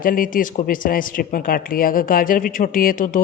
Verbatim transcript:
गाजर ली थी, इसको भी इस तरह स्ट्रिप में काट लिया। अगर गाजर भी छोटी है तो दो